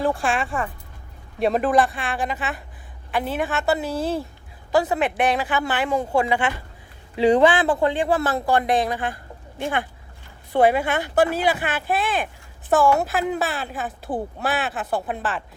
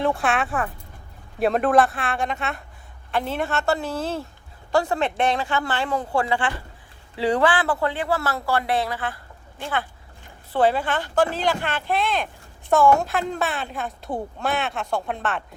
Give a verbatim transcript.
ลูกค้าค่ะเดี๋ยวมาดูราคากันนะคะอันนี้นะคะต้นนี้ต้นเสม็ดแดงนะคะไม้มงคลนะคะหรือว่าบางคนเรียกว่ามังกรแดงนะคะนี่ค่ะสวยไหมคะต้นนี้ราคาแค่ สองพัน บาทค่ะถูกมากค่ะ สองพัน บาท